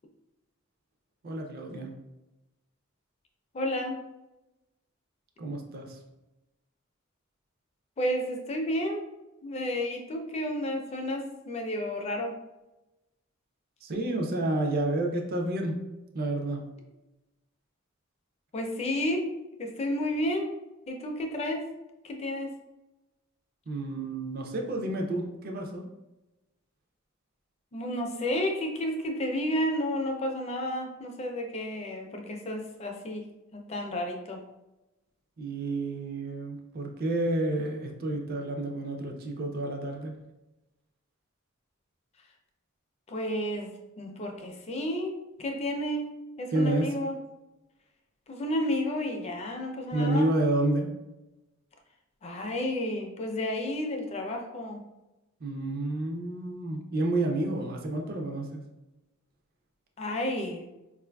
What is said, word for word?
Hola Claudia, Hola, ¿cómo estás? pues estoy bien. Eh, ¿y tú qué onda? Suenas medio raro. Sí, o sea, ya veo que estás bien, la verdad. Pues sí, estoy muy bien. ¿Y tú qué traes? ¿Qué tienes? Mm, no sé, pues dime tú, ¿qué pasó? Pues no sé, ¿qué quieres que te diga? No, no pasa nada. No sé de qué, por qué estás así, tan rarito. ¿Y por qué estuviste hablando con otro chico toda la tarde? Pues porque sí, ¿qué tiene? Es un ¿Quién es? amigo. Pues un amigo y ya, no pasa ¿Un amigo nada. de dónde? Ay, pues de ahí, del trabajo. Mm, y es muy amigo, ¿hace cuánto lo conoces? Ay.